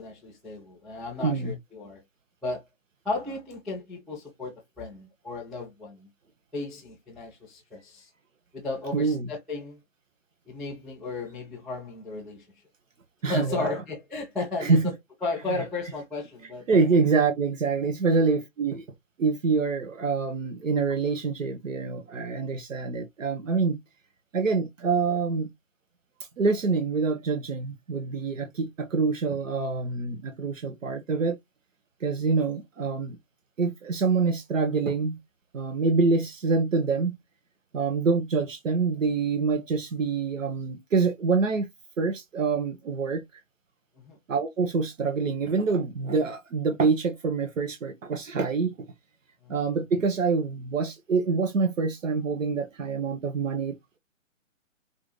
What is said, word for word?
financially stable. Uh, I'm not sure if Mm. you are. But how do you think can people support a friend or a loved one facing financial stress without Ooh. overstepping, enabling, or maybe harming the relationship? Sorry, Wow. this is a, quite, quite a personal question, but E- uh, Exactly, exactly. Especially if you, if you're um in a relationship, you know, I understand it. Um, I mean, again, um, listening without judging would be a key, a crucial um a crucial part of it, because you know um if someone is struggling, uh, maybe listen to them. Um, don't judge them. They might just be um because when I first um work, mhm, I was also struggling, even though the the paycheck for my first work was high. mhm, Uh, but because I was, it was my first time holding that high amount of money.